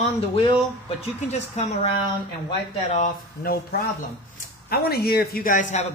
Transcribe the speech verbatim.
on the wheel, but you can just come around and wipe that off, no problem. I want to hear if you guys have a